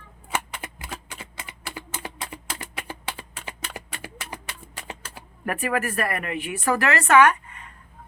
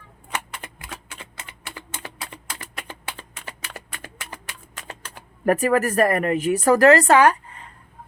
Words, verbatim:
Let's see what is the energy. So there's a